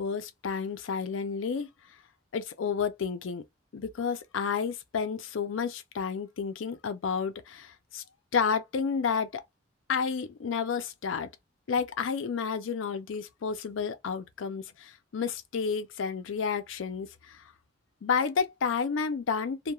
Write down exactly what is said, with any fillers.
Worst time silently, it's overthinking because I spend so much time thinking about starting that I never start. Like, I imagine all these possible outcomes, mistakes, and reactions. By the time I'm done